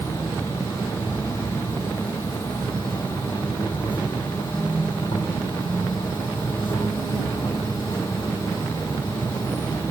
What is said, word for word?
(no speech)